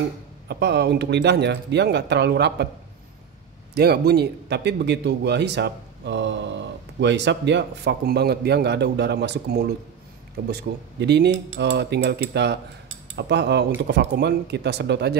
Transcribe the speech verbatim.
apa untuk lidahnya dia nggak terlalu rapat, dia nggak bunyi. Tapi begitu gua hisap, uh, gua hisap dia vakum banget, dia nggak ada udara masuk ke mulut ya bosku. Jadi ini uh, tinggal kita apa uh, untuk kevakuman kita sedot aja.